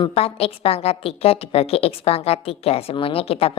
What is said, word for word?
empat X pangkat tiga dibagi X pangkat tiga, semuanya kita